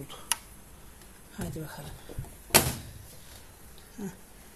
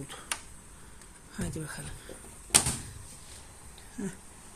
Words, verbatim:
هذه بخير.